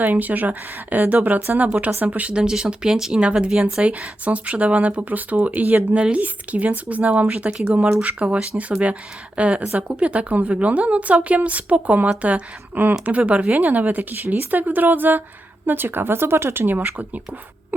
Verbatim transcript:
Wydaje mi się, że dobra cena, bo czasem po siedemdziesiąt pięć i nawet więcej są sprzedawane po prostu jedne listki, więc uznałam, że takiego maluszka właśnie sobie zakupię. Tak on wygląda. No całkiem spoko ma te wybarwienia, nawet jakiś listek w drodze. No ciekawe, zobaczę, czy nie ma szkodników.